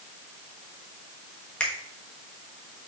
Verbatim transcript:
(no speech)